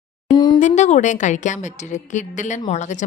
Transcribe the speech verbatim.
എന്തിൻ്റെ കൂടെയും കഴിക്കാൻ പറ്റിയൊരു കിഡിലൻ മുളക്